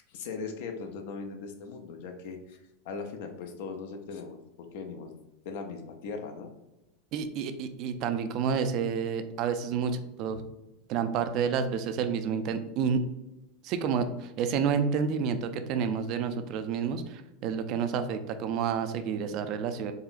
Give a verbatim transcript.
seres que de pronto no vienen de este mundo, ya que a la final pues todos nos entendemos porque venimos de la misma tierra, ¿no? Y, y, y, y también como de ese, a veces mucho, gran parte de las veces el mismo inten- in- sí, como ese no entendimiento que tenemos de nosotros mismos es lo que nos afecta como a seguir esa relación.